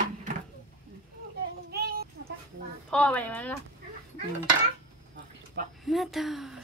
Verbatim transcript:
พ่อไปอย่างนั้นนะมาต่อ